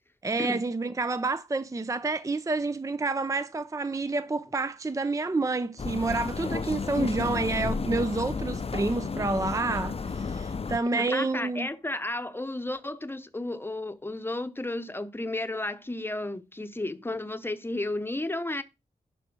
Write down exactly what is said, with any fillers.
É, a gente brincava bastante disso. Até isso a gente brincava mais com a família por parte da minha mãe, que morava tudo aqui em São João, aí é, meus outros primos pra lá Ah, tá. também. Essa, a- os outros, o, o- os outros, o primeiro lá que eu, que se, quando vocês se reuniram, é.